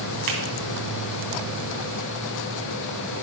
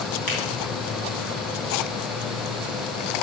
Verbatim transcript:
(no speech)